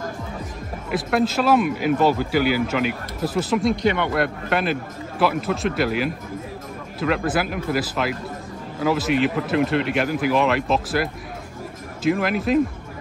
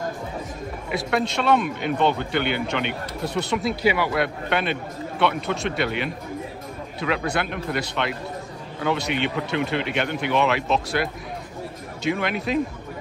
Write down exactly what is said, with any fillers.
Is Ben Shalom involved with Dillian, Johnny? Because there was something came out where Ben had got in touch with Dillian to represent him for this fight, and obviously you put two and two together and think, all right, boxer. Do you know anything?